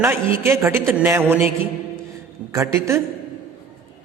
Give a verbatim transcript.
ना ई के घटित न होने की, घटित